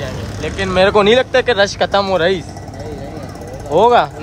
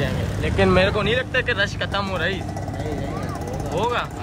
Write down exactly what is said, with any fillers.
लेकिन मेरे को नहीं लगता कि रश खत्म हो रही। नहीं नहीं होगा, होगा।